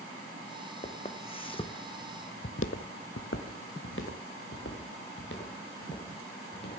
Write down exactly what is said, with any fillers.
(no speech)